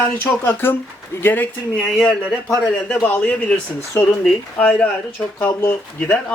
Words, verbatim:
Yani çok akım gerektirmeyen yerlere paralelde bağlayabilirsiniz. Sorun değil. Ayrı ayrı çok kablo gider.